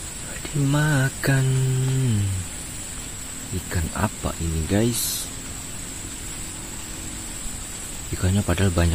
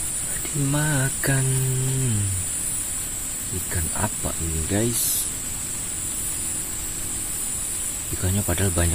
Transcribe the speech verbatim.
Lagi makan ikan apa ini guys? Ikannya padahal banyak.